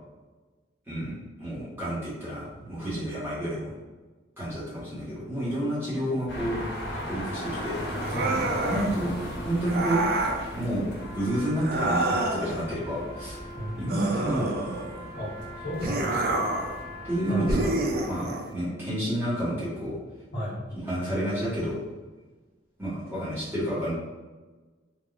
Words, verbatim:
うん、もう、癌って言ったら、もう不治の病ぐらいの感じだったかもしれないけど、もういろんな治療法がこう、確立してきて、本当にこう、もう、うずうずになってたとかじゃなければ、今までの、っていうので、まあ、ね、検診なんかも結構、批判されがちだけど、まあ、わかんない、知ってるかわかんない。